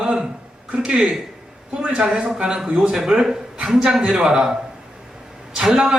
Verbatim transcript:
그렇게 꿈을 잘 해석하는 그 요셉을 당장 데려와라. 잘 나가